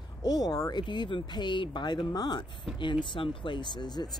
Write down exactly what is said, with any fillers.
Or if you even paid by the month in some places, it's